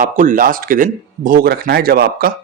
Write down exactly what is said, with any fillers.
आपको लास्ट के दिन भोग रखना है जब आपका